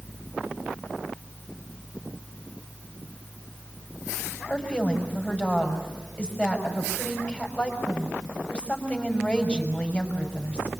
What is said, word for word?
Her feeling for her dog is that of a pretty cat-like woman, or something enragingly younger than herself.